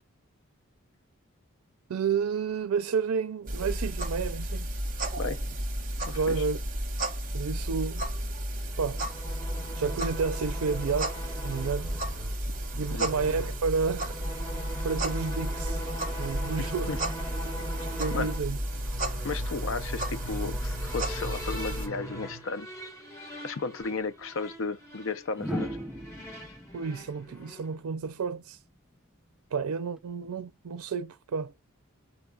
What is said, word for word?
Uh, vai ser em. Vai sim, em Miami, sim. Bem, Vai, fixe. vai. Por isso, pá, já que o G T A seis foi adiado, se não me engano, ir para Miami para, para ter os leaks dos jogos. Foi um Mano, desenho. mas tu achas, tipo, se fosse, sei lá, fazer uma viagem este ano, acho quanto dinheiro é que gostavas de, de gastar nas coisas? Ui, isso é uma, isso é uma pergunta forte. Pá, eu não, não, não sei porque, pá.